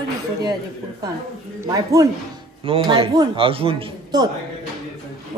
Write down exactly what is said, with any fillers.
Mai pun? Nu mai pun. Ajungi. Tot.